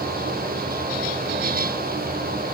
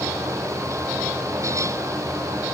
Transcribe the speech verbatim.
(no speech)